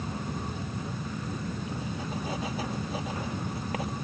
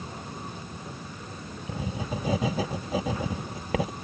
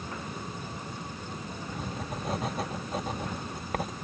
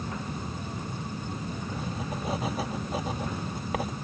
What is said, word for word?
(no speech)